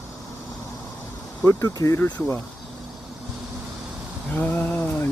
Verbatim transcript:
어떻게 이럴 수가. 야,